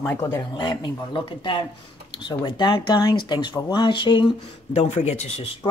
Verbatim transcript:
Michael didn't let me, but look at that. So with that, guys, thanks for watching. Don't forget to subscribe.